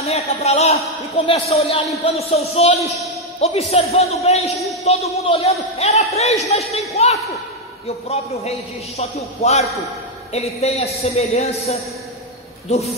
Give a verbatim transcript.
caneca para lá e começa a olhar, limpando seus olhos, observando bem, todo mundo olhando. Era três, mas tem quatro. E o próprio rei diz: só que o quarto, ele tem a semelhança do